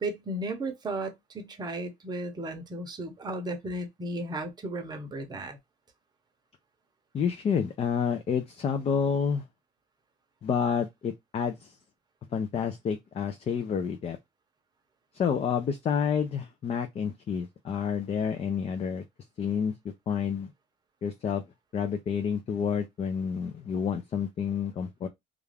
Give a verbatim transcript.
but never thought to try it with lentil soup. I'll definitely have to remember that. You should. Uh, it's subtle, but it adds a fantastic uh, savory depth. So, uh, beside mac and cheese, are there any other cuisines you find yourself gravitating towards when you want something comfort?